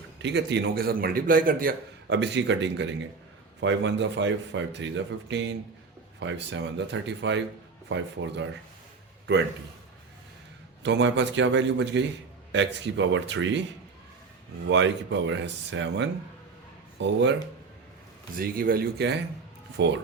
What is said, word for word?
ठीक है, तीनों के साथ मल्टीप्लाई कर दिया। अब इसकी कटिंग करेंगे। फाइव वन ज़ा फाइव, फाइव थ्री ज़ा फिफ्टीन, फाइव सेवन ज़ा थर्टी फाइव, फाइव फोर ज़ा ट्वेंटी। तो हमारे पास क्या वैल्यू बच गई? एक्स की पावर थ्री, वाई की पावर है सेवन ओवर जी की वैल्यू क्या है? फोर।